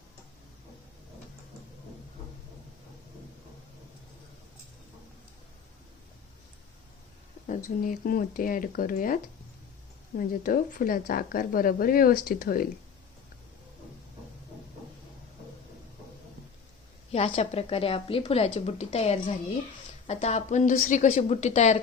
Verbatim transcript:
अजून एक मोती ऍड करूयात, म्हणजे तो फुलाचा आकार बरोबर व्यवस्थित होईल। अशा प्रकारे आपली फुलाची बुट्टी तयार झाली। आता आपण दुसरी कशी बुट्टी तयार